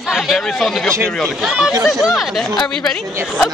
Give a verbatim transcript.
I'm very fond of your periodical. Oh, so good. Are we ready? Yes. Okay.